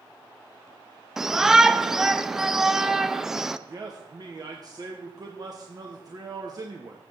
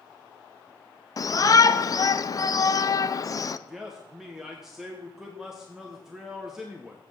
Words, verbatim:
Just me, I'd say we could last another three hours anyway.